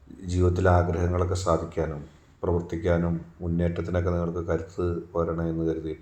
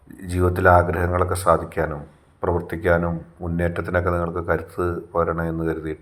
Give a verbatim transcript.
ജീവിതത്തിലെ ആഗ്രഹങ്ങളൊക്കെ സാധിക്കാനും പ്രവർത്തിക്കാനും മുന്നേറ്റത്തിനൊക്കെ നിങ്ങൾക്ക് കരുത്ത് പോരണം എന്ന് കരുതിയിട്ട്